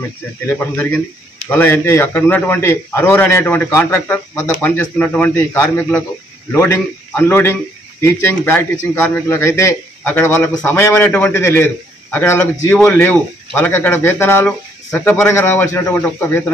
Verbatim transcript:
తెలియపరచడం జరిగింది. వల్ల ఏంటి అక్కడ ఉన్నటువంటి అరోర్ అనేటువంటి కాంట్రాక్టర్ వద్ద పనిచేస్తున్నటువంటి కార్మికులకు loading unloading teaching back teaching కార్మికులకు అయితే అక్కడ వాళ్ళకు సమయం అనేటువంటిదే లేదు. అక్కడ వాళ్ళకు జీవోలు లేవు. వాళ్ళకి అక్కడ వేతనాలు చట్టపరంగా రావాల్సినటువంటి ఒక్క వేతనం